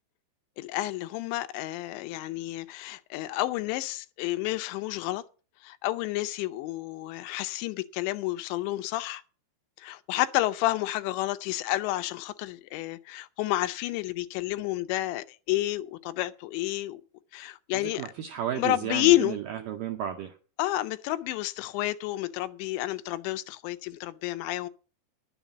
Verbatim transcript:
الأهل هم آآ يعني آآ أول ناس آآ ما يفهموش غلط، أول ناس يبقوا حاسين بالكلام ويوصل لهم صح، وحتى لو فهموا حاجة غلط يسألوا عشان خاطر آآ هم عارفين اللي بيكلمهم ده إيه وطبيعته إيه، و قصدِك يعني ما فيش حواجز يعني بين مربيينه. الأهل وبين بعضيها. آه، متربي وسط إخواته، متربي أنا متربية وسط إخواتي، متربية معاهم.